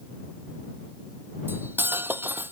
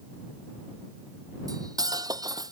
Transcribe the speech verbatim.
(no speech)